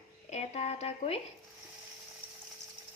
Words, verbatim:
এটা এটাকৈ